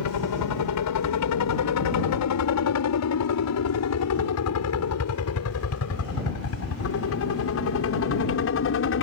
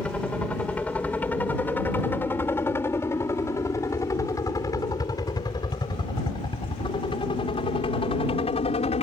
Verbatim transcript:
(no speech)